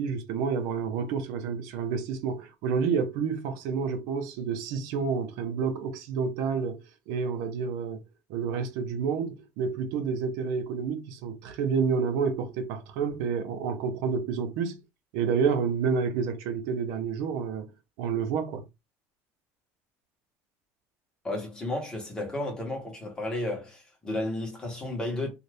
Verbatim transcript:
justement et avoir un retour sur sur investissement. Aujourd'hui, il y a plus forcément, je pense, de scission entre un bloc occidental et on va dire, heu, le reste du monde, mais plutôt des intérêts économiques qui sont très bien mis en avant et portés par Trump et on on le comprend de plus en plus et d'ailleurs, même avec les actualités des derniers jours, heu, on le voit, quoi. Alors effectivement, je suis assez d'accord, notamment quand tu as parlé, heu, de l'administration de Biden.